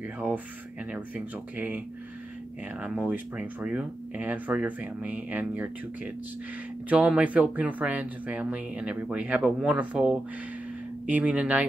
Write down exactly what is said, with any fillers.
your health and everything's okay. And I'm always praying for you and for your family and your two kids. And to all my Filipino friends and family and everybody, have a wonderful evening and night.